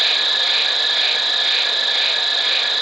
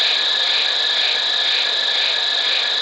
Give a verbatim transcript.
(no speech)